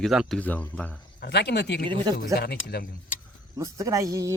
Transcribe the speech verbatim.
जाणतो जाऊन बाळा जाकी मग ती नुसतं का नाही